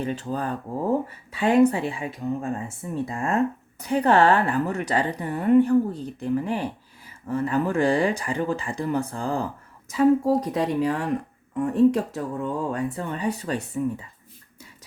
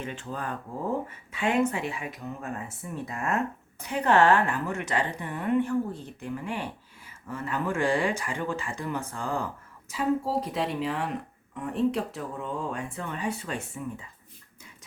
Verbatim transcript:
를 좋아하고 다행살이 할 경우가 많습니다. 새가 나무를 자르는 형국이기 때문에 어, 나무를 자르고 다듬어서 참고 기다리면 어, 인격적으로 완성을 할 수가 있습니다.